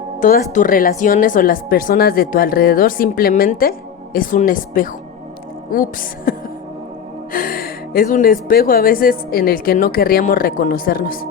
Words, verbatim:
Todas tus relaciones o las personas de tu alrededor simplemente es un espejo. Ups. Es un espejo a veces en el que no querríamos reconocernos.